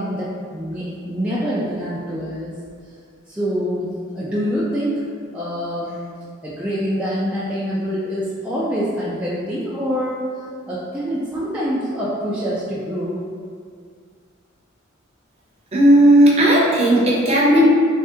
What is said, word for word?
something that may never belong to us. So, uh, do you think um, uh, craving the unattainable is always unhealthy, or uh, can it sometimes uh, push us to grow? Mm, I think it can be